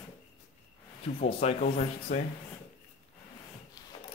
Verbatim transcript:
Two full cycles, I should say.